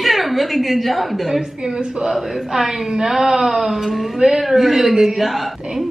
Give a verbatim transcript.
You did a really good job though. Her skin is flawless. I know, literally. You did a good job. Thank you.